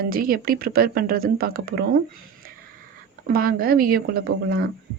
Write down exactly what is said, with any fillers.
கஞ்சி எப்படி ப்ரிப்பேர் பண்ணுறதுன்னு பார்க்க போகிறோம். வாங்க வீடியோக்குள்ளே போகலாம்.